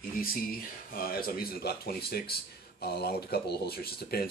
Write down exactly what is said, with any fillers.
E D C, uh, as I'm using the Glock twenty-six, uh, along with a couple of holsters. Just depends